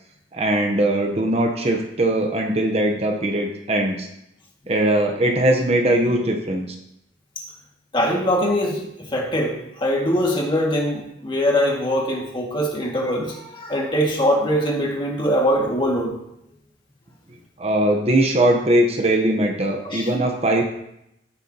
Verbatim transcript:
and uh, do not shift uh, until that the period ends. Uh, it has made a huge difference. Time blocking is effective. I do a similar thing where I work in focused intervals and take short breaks in between to avoid overload. Uh, these short breaks really matter. Even a five